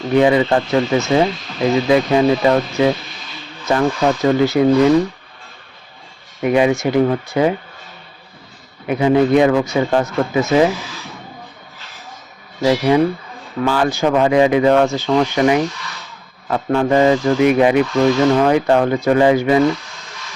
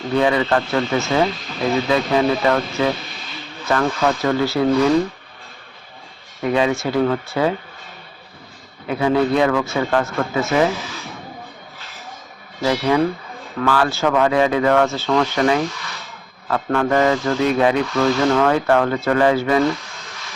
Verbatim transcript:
গিয়ারের কাজ চলতেছে। এই যে দেখেন এটা হচ্ছে চাংফা চল্লিশ ইঞ্জিন, এই গাড়ি সেটিং হচ্ছে। এখানে গিয়ার বক্সের কাজ করতেছে। দেখেন মাল সব হাড়ি হাড়ি দেওয়া আছে, সমস্যা নেই। আপনাদের যদি গাড়ি প্রয়োজন হয় তাহলে চলে আসবেন